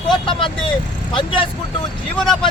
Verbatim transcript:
కోట్ల మంది పనిచేసుకుంటూ జీవన